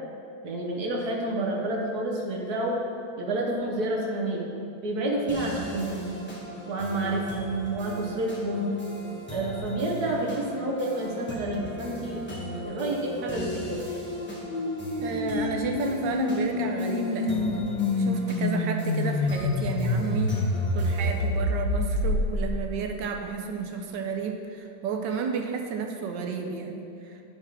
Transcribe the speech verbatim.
يعني بينقلوا حياتهم بره البلد خالص ويرجعوا لبلدهم زيارة سنوية، بيبعدوا فيها عن أهلهم وعن معارفهم وعن أسرتهم. آه، فبيرجع بيحس إن هو كأنه إنسان غريب. فأنتي رأيك إيه في حاجة زي كده؟ آه، أنا شايفة إنه فعلا بيرجع غريب، لأن شفت كذا حد كده في حياتي. يعني عمي طول حياته برا مصر، ولما بيرجع بحس إنه شخص غريب، وهو كمان بيحس نفسه غريب يعني.